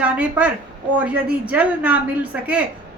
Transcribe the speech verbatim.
जाने पर और यदि जल ना मिल सके